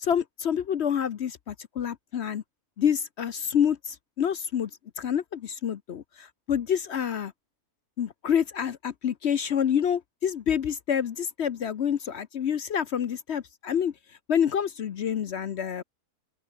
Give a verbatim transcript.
Some some people don't have this particular plan, this uh smooth, not smooth, it can never be smooth though, but this uh great as application, you know, these baby steps, these steps they are going to achieve. You see that from the steps. I mean, when it comes to dreams and uh,